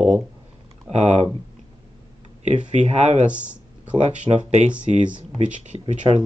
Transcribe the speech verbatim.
uh, if we have a collection of bases which which are